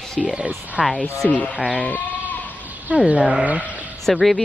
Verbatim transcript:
She is. Hi, sweetheart. Hello. So Ruby